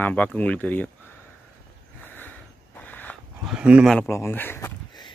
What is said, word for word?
நான் பார்க்க உங்களுக்கு தெரியும். இன்னும் மேலே போகலாம் வாங்க.